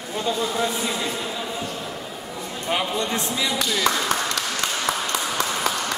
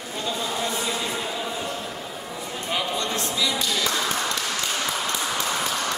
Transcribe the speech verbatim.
Вот такой красивый. Аплодисменты.